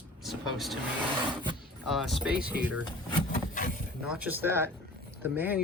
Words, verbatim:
supposed to mean. Uh, space heater. Not just that, the manual